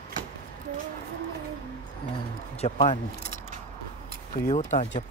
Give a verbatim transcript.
Japan, Toyota Japan.